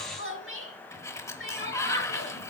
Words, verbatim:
(no speech)